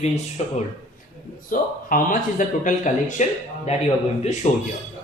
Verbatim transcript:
screen sold. So how much is the total collection that you are going to show here?